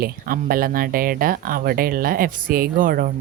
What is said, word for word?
അമ്പലനടയുടെ അവിടെയുള്ള F C I godown